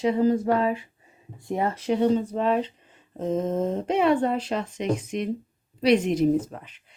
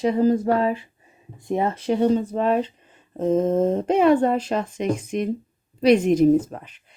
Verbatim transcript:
şahımız var. Siyah şahımız var. Ee, beyazlar şah seksin. Vezirimiz var.